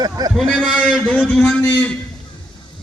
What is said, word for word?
도내마을 노주환님